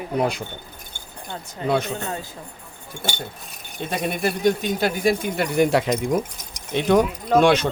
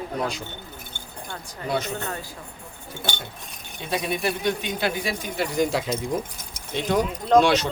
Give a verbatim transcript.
নয়শো টাকা। আচ্ছা, নয়শো নয়শো ঠিক আছে। এই দেখেন এটার ভিতরে তিনটা ডিজাইন তিনটা ডিজাইন দেখাই দিব। এইটাও নয়শো